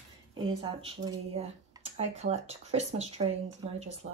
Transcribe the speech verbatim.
is actually, uh, I collect Christmas trains and I just love